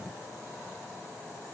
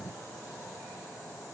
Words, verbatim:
(no speech)